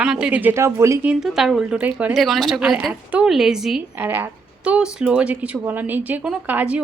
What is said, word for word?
বানাতে যেটা বলি কিন্তু তার উল্টোটাই করে। গণেশ ঠাকুর এত লেজি আর এত স্লো যে কিছু বলার নেই। যে কোনো কাজই